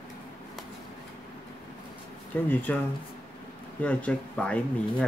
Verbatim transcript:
Trên thị trường thì là check bảy Mỹ